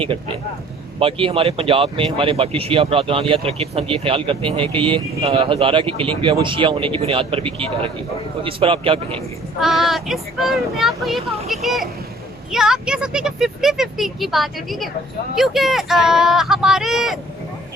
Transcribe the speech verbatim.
नहीं करते। बाकी हमारे पंजाब में हमारे बाकी शिया बरादरान या तरक्की पसंद ये ख्याल करते हैं कि ये हज़ारा की किलिंग जो है वो शिया होने की बुनियाद पर भी की जा रही है, तो इस पर आप क्या कहेंगे? आ, इस पर मैं आपको ये कहूँगी कि ये आप कह सकते हैं कि फिफ्टी फिफ्टी की बात है, ठीक है, क्योंकि हमारे